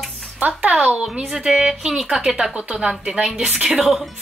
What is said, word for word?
バターを水で火にかけたことなんてないんですけど